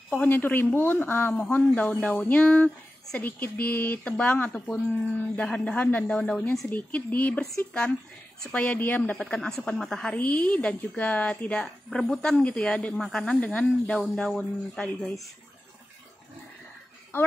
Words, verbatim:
pohonnya itu rimbun, uh, mohon daun-daunnya sedikit ditebang ataupun dahan-dahan dan daun-daunnya sedikit dibersihkan supaya dia mendapatkan asupan matahari dan juga tidak berebutan gitu ya makanan dengan daun-daun tadi guys.